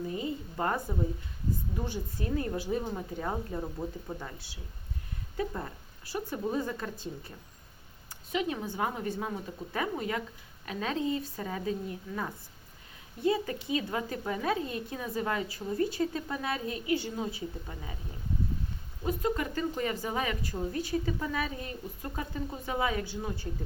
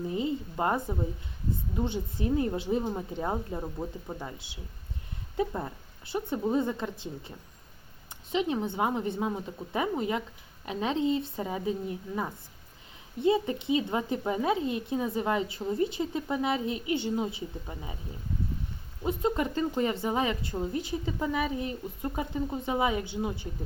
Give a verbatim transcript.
базовий, дуже цінний і важливий матеріал для роботи подальшої. Тепер, що це були за картинки? Сьогодні ми з вами візьмемо таку тему, як енергії всередині нас. Є такі два типи енергії, які називають чоловічий тип енергії і жіночий тип енергії. Ось цю картинку я взяла як чоловічий тип енергії, ось цю картинку взяла як жіночий тип